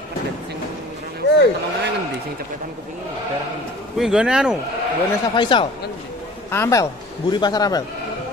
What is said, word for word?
Sing kalonane ngendi sing cepetan kuping daerah ngendi? Kuwi nggone anu, nggone Sa Faisal. Ngendi? Ampel, Buri Pasar Ampel.